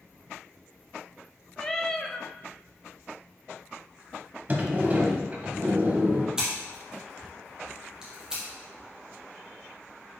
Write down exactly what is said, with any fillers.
(no speech)